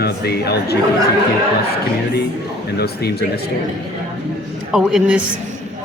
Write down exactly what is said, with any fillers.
of the L G B T Q plus community and those themes in this story? Oh, in this